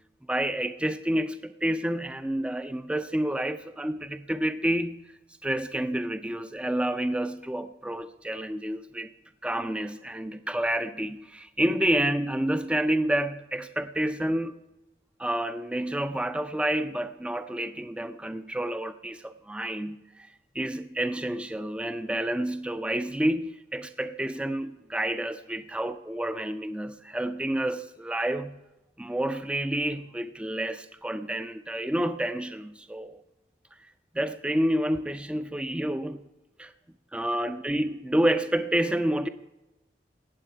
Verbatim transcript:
by adjusting expectation and uh, impressing life unpredictability. Stress can be reduced, allowing us to approach challenges with calmness and clarity. In the end, understanding that expectation uh, natural part of life, but not letting them control our peace of mind is essential. When balanced wisely, expectation guide us without overwhelming us, helping us live more freely with less content, uh, you know, tension. So that's bring me one question for you. Uh, do you, do expectation motivate?